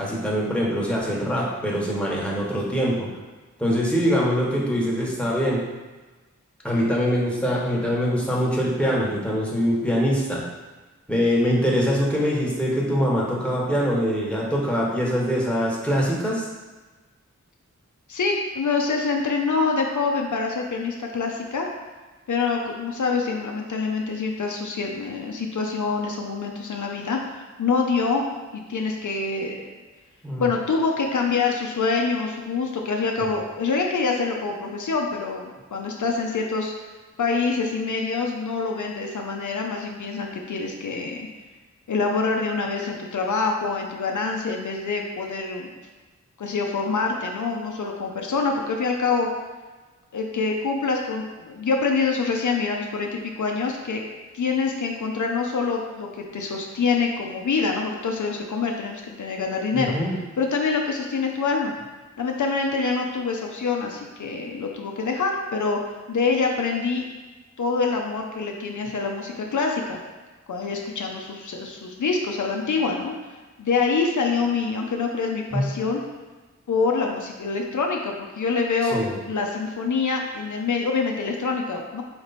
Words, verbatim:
así también por ejemplo se hace el rap, pero se maneja en otro tiempo. Entonces sí, digamos lo que tú dices está bien. A mí también me gusta, a mí también me gusta mucho el piano, yo también soy un pianista. Me, me interesa eso que me dijiste de que tu mamá tocaba piano, ella tocaba piezas de esas clásicas. Sí, o sea, se entrenó de joven para ser pianista clásica, pero como sabes, sí, lamentablemente ciertas social- eh, situaciones o momentos en la vida no dio y tienes que, bueno, Mm, tuvo que cambiar su sueño, su gusto, que al fin y al cabo, en realidad quería hacerlo como profesión, pero cuando estás en ciertos países y medios no lo ven de esa manera, más bien piensan que tienes que elaborar de una vez en tu trabajo, en tu ganancia, en vez de poder, qué sé yo, formarte, ¿no? No solo como persona, porque al fin y al cabo, el que cumplas con... Yo he aprendido eso recién, mira, a mis cuarenta y pico años, que tienes que encontrar no solo lo que te sostiene como vida, ¿no? Porque todos tenemos que comer, tenemos que tener, ganar dinero, ujú. pero también lo que sostiene tu alma. Lamentablemente ya no tuve esa opción, así que lo tuve que dejar, pero de ella aprendí todo el amor que le tiene hacia la música clásica, cuando ella escuchando sus, sus discos a la antigua, ¿no? De ahí salió mi, aunque no creas, mi pasión por la música electrónica, porque yo le veo Sí. la sinfonía en el medio, obviamente electrónica, ¿no?